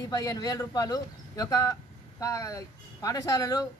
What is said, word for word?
పదిహేను వేల రూపాయలు ఒక పాఠశాలలు